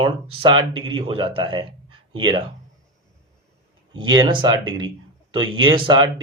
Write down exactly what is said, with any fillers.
कोण साठ डिग्री हो जाता है। ये रहा, ये ना साठ डिग्री, तो ये साठ